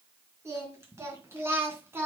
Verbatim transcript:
Fimmta class